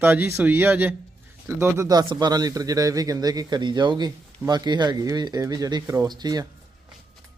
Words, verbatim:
ਤਾਜੀ ਸੂਈ ਆ ਜੇ ਤੇ ਦੁੱਧ ਦਸ ਬਾਰਾਂ ਲੀਟਰ ਜਿਹੜਾ ਇਹ ਵੀ ਕਹਿੰਦੇ ਕਿ ਕਰੀ ਜਾਊਗੀ। ਬਾਕੀ ਹੈਗੀ ਇਹ ਵੀ ਜਿਹੜੀ ਕ੍ਰੋਸ 'ਚ ਹੀ ਆ।